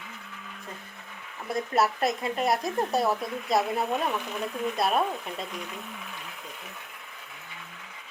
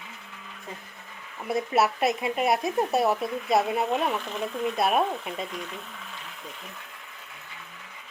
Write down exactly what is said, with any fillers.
আমাদের প্লাগটা এখানটায় আছে তো, তাই অত দূর যাবে না বলে আমাকে বলে তুমি দাঁড়াও, এখানটা দিয়ে দিই।